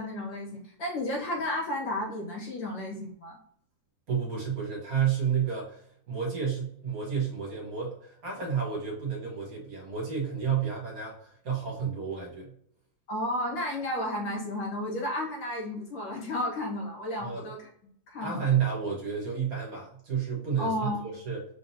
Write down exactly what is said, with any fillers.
那种类型。那你觉得它跟《阿凡达》比呢，是一种类型吗？不不不是不是，它是那个魔戒是魔戒是魔戒魔阿凡达，我觉得不能跟魔戒比啊，魔戒肯定要比阿凡达要好很多，我感觉。哦，那应该我还蛮喜欢的。我觉得《阿凡达》已经不错了，挺好看的了。我两部都呃，看看了。阿凡达我觉得就一般吧，就是不能算作哦，是